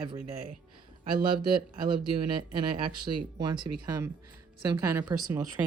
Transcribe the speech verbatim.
every day. I loved it. I love doing it. And I actually want to become some kind of personal trainer.